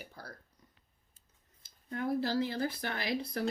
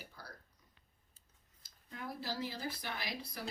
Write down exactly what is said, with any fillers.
part. Now we've done the other side, so